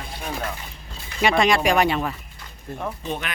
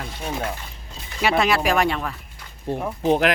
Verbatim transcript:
งัดทางงัดแปลว่าหยังวะปลูกปลูกอะไร